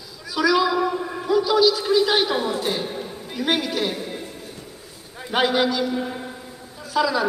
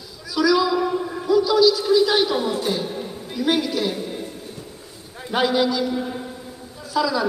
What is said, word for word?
それを本当に作りたいと思って夢見て、来年にさらなる